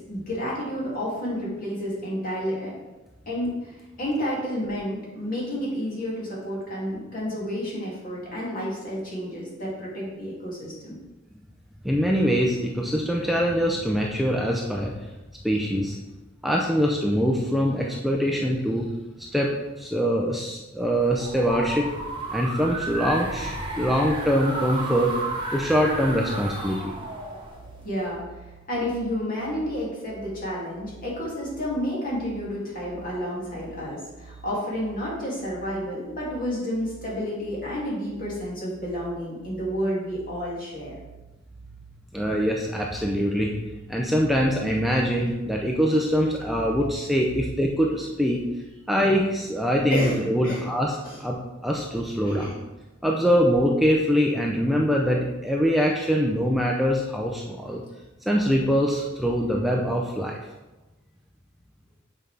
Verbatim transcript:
Gratitude often replaces entitle, en- entitlement, making it easier to support con- conservation effort and lifestyle changes that protect the ecosystem. In many ways, ecosystem challenge us to mature as fi- species, asking us to move from exploitation to step, uh, s- uh, stewardship and from long, long-term comfort to short-term responsibility. And if humanity accept the challenge, ecosystem may continue to thrive alongside us, offering not just survival, but wisdom, stability, and a deeper sense of belonging in the world we all share. Uh, yes, absolutely. And sometimes I imagine that ecosystems uh, would say if they could speak, I, I think they would ask up us to slow down, observe more carefully, and remember that every action, no matters how small, sends ripples through the web of life.